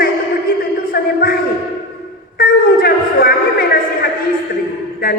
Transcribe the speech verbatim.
Itu begitu, itu saja baik. Tanggung jawab suami menasihati istri dan